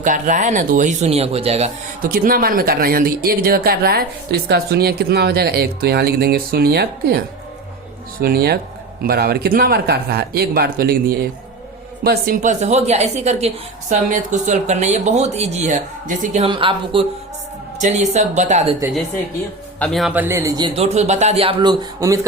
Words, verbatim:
कर रहा है ना तो वही शून्यक हो जाएगा। तो कितना बार में कर रहा है, यहाँ देखिए एक जगह कर रहा है तो इसका शून्यक कितना हो जाएगा एक। तो यहाँ लिख देंगे शून्यक शून्यक बराबर कितना बार कर रहा है एक बार, तो लिख दिए एक। बस सिंपल से हो गया। ऐसे करके सब मैथ को सॉल्व करना ये बहुत इजी है। जैसे कि हम आपको चलिए सब बता देते हैं। जैसे कि अब यहाँ पर ले लीजिए दो ठो बता दिया आप लोग, उम्मीद